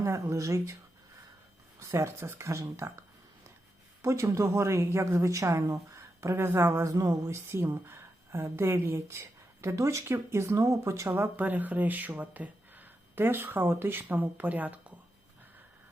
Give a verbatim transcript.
лежить серце, скажімо так. Потім догори, як звичайно, пров'язала знову сім-дев'ять рядочків і знову почала перехрещувати, теж в хаотичному порядку.